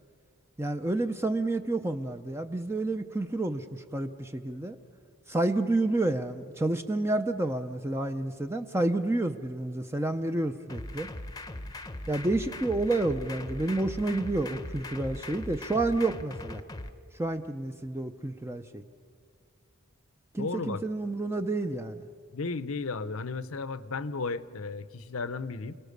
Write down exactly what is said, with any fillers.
Yani öyle bir samimiyet yok onlarda ya. Bizde öyle bir kültür oluşmuş garip bir şekilde. Saygı duyuluyor yani. Çalıştığım yerde de var mesela aynı liseden. Saygı duyuyoruz birbirimize. Selam veriyoruz sürekli. Ya değişik bir olay oldu bence. Benim hoşuma gidiyor o kültürel şeyi de. Şu an yok mesela. Şu anki nesilde o kültürel şey. Kimse Doğru bak. kimsenin umuruna değil yani. Değil değil abi. Hani mesela bak ben de o e, kişilerden biriyim.